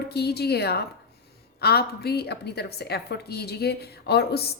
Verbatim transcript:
कीजिए, आप आप भी अपनी तरफ से एफर्ट कीजिए और उस